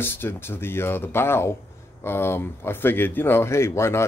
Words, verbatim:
into the uh, the bow. Um, I figured, you know, hey, why not